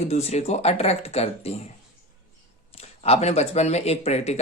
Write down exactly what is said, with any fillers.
एक दूसरे को अट्रैक्ट करती हैं। आपने बचपन में एक प्रैक्टिकल